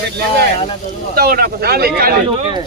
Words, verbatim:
ચાલીસ ચાલીસ